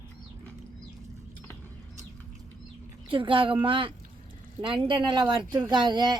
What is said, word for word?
வச்சுருக்காங்கம்மா. நண்டை நல்லா வறுத்துருக்காங்க.